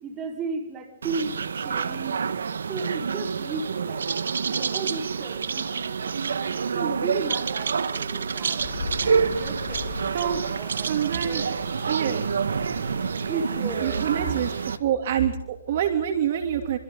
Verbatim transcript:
does it like think so it just gives all those things so really matter. So sometimes yeah, it's connect with people and when when you when you connect